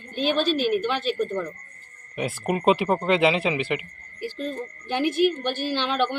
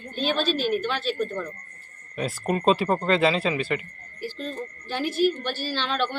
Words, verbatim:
নিয়ে বলছি নিয়ে নি তোমরা চেক করতে পারো। স্কুল কর্তৃপক্ষকে জানিয়েছেন বিষয়টা? স্কুল জানিয়েছি, বলছি যে না আমার ডকুমেন্ট